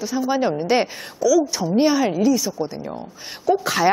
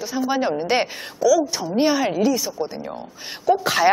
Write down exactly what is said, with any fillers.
상관이 없는데 꼭 정리해야 할 일이 있었거든요. 꼭 가야